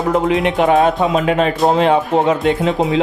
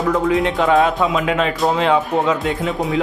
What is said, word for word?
W W E ने कराया था मंडे नाइट रॉ में, आपको अगर देखने को मिला